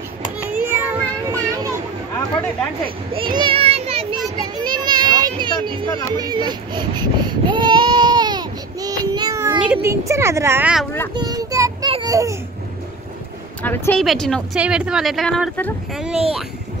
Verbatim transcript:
నీకు దించరాదురా అవి చేయి పెట్టి నువ్వు చేయి పెడితే వాళ్ళు ఎట్లా కనబడతారు?